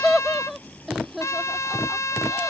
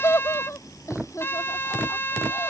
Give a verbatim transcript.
(no speech)